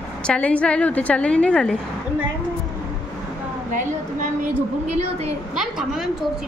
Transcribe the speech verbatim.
Challenge राहिले होते, challenge नाही झाले. मॅम राहिले होते मॅम, मी झोपून गेले होते. मॅम थांबा मॅम, चोरची